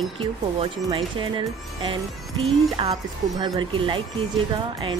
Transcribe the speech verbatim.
thank you for watching my channel and please आप इसको भर भर के लाइक कीजिएगा एंड